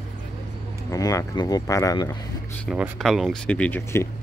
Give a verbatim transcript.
Vamos lá, que não vou parar não, senão vai ficar longo esse vídeo aqui.